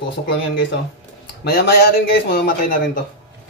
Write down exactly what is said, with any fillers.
Tusok lang yan guys, oh. Maya maya rin guys, mamamatay na rin to.